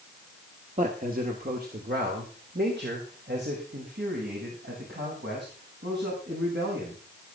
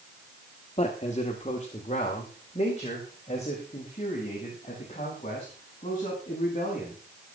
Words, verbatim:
But as it approached the ground, nature, as if infuriated at the conquest, rose up in rebellion.